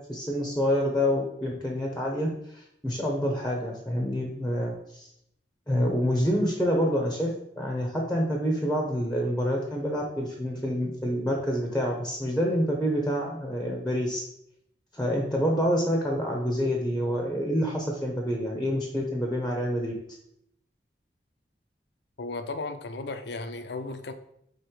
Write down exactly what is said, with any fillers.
في السن الصغير ده وبإمكانيات عالية مش أفضل حاجة فاهمني؟ ب آآ ومش دي المشكلة برضه أنا شايف يعني حتى إمبابي في بعض ال المباريات كان بيلعب بال في ال في ال في المركز بتاعه، بس مش ده الإمبابي بتاع آآ باريس. فأنت برضه عاوز أسألك على على الجزئية دي، هو إيه اللي حصل في إمبابي؟ يعني إيه مشكلة إمبابي مع ريال مدريد؟ هو طبعا كان واضح يعني أول كام